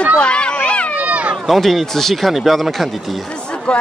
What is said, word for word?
鬼。龙婷，你仔细看，你不要这么看弟弟。